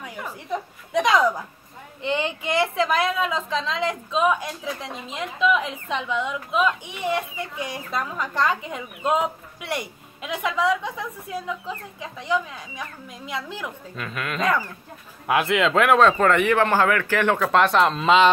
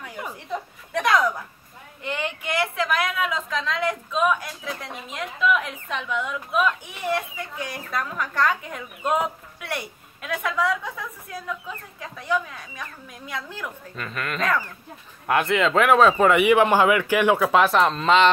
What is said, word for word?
mayorcitos, de todo va. Eh, que se vayan a los canales Go Entretenimiento, El Salvador Go y este que estamos acá, que es el Go Play. En El Salvador Go están sucediendo cosas que hasta yo me, me, me admiro usted. Uh-huh. Véame. Así es, bueno, pues por allí vamos a ver qué es lo que pasa más.